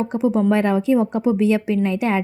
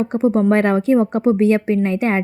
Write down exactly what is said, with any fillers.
ఒక కప్పు బొంబాయి రవ్వకి ఒక కప్పు బియ్యం పిండిని అయితే యాడ్